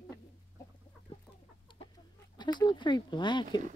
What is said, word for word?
It doesn't look very black. It